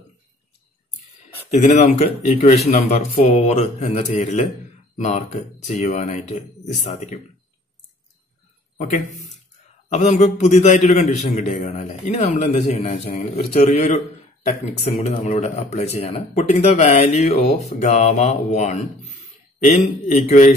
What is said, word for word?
ഇതിനെ നമുക്ക് equation number four എന്ന പേരിൽ മാർക്ക് ചെയ്യുവാനായിട്ട് സാധിക്കും. ഓക്കെ, അപ്പൊ നമുക്ക് പുതിയതായിട്ടൊരു കണ്ടീഷൻ കിട്ടിയേക്കാണ് അല്ലെ. ഇനി നമ്മൾ എന്താ ചെയ്യണമെന്ന് വെച്ചിട്ടുണ്ടെങ്കിൽ ഒരു ചെറിയൊരു ടെക്നിക്സും കൂടി നമ്മളിവിടെ അപ്ലൈ ചെയ്യാണ്. Putting the value of gamma one in equation